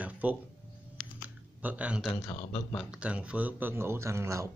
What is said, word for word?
phúc, bất an tăng thọ, bất mật tăng phước, bất ngủ tăng lộc,